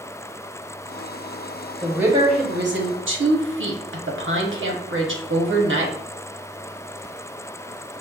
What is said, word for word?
The river had risen two feet at the Pine Camp Bridge overnight.